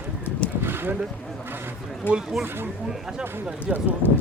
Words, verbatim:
Pull, pull, pull, pull. Ashafunga njia so